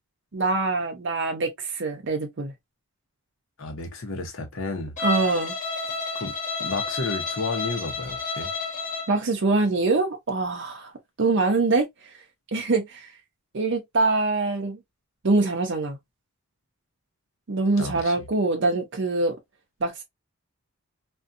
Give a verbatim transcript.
나, 나 맥스, 레드불. 아, 맥스 베르스타펜. 어. 그 막스를 좋아하는 이유가 뭐야, 혹시? 막스 좋아하는 이유? 와, 너무 많은데? 일단, 너무 잘하잖아. 너무 아, 그치. 잘하고, 난 그, 막스,